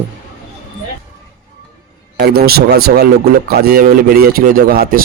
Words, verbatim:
একদম সকাল সকাল লোকগুলো কাজে যাবে বলে বেরিয়ে যাচ্ছিল, দেখো হাতে